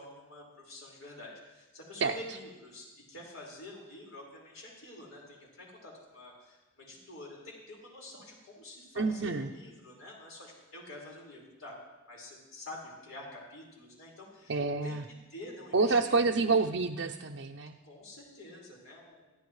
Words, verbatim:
torna uma profissão de verdade. Se a pessoa tem Certo. livros e quer fazer um livro, obviamente é aquilo, né, tem que entrar em contato com uma uma editora, tem que ter uma noção de como se fazer um Uhum. livro, né, não é só tipo: "Eu quero fazer um livro", tá, mas você sabe criar capítulos, né, então É. tem que ter, né, um Outras coisas investimento envolvidas também, né. Com certeza, né.